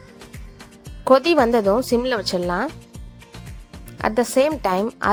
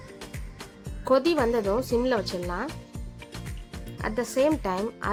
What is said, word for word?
கொதி வந்ததும் சிம்மில் வச்சிடலாம். At the same time